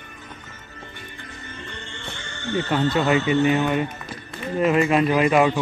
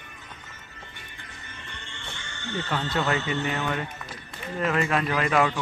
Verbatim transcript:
ये कांचा भाई खेल रहे हैं हमारे। ये भाई कांचा भाई तो आउट हो